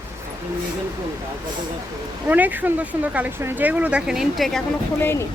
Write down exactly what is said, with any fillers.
অনেক সুন্দর সুন্দর কালেকশন, যেগুলো দেখেন ইনটেক এখনো খোলেনি।